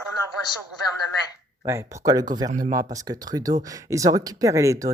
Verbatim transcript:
on envoie ça au gouvernement. Ouais, pourquoi le gouvernement? Parce que Trudeau, ils ont récupéré les données.